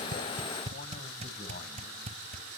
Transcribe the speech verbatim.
corner of the drawing.